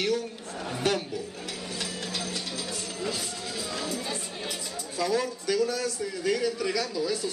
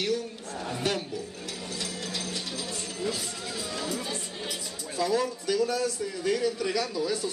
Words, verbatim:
y un bombo. Favor de una vez de, de ir entregando estos